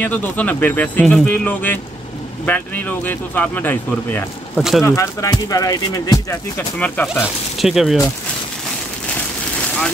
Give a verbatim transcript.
तो दो सौ नब्बे रुपये, सिंगल फ्री लोगे, बेल्ट नहीं लोगे तो साथ में ढाई सौ रुपया। अच्छा जी, हर तरह की वैरायटी मिल जाएगी जैसी कस्टमर चाहता है। ठीक है भैया।